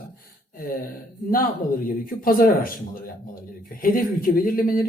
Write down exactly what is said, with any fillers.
e, ne yapmaları gerekiyor? Pazar araştırmaları yapmaları gerekiyor. Hedef ülke belirlemeleri